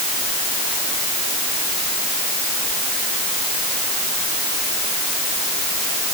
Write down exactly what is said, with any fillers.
(no speech)